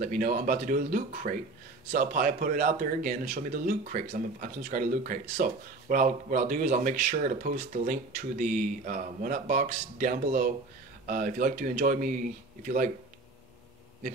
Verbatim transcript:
let me know. I'm about to do a loot crate, so I'll probably put it out there again and show me the loot crate, because I'm, I'm subscribed to Loot Crate. So what I'll what I'll do is I'll make sure to post the link to the um, one up box down below. Uh, if you like to enjoy me, if you like